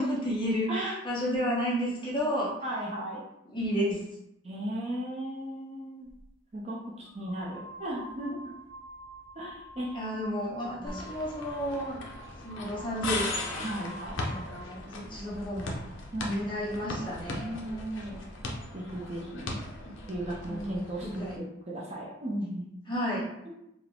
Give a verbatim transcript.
って言える場所ではないんですけど、いいです。ええ、すごく気になる。え、いや、でも、私もその、そのロサンゼルス、はい。なんか、そっちの方も気になりましたね。ぜひぜひ、留学も検討してみてください。はい。